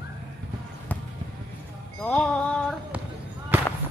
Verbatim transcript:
Dor.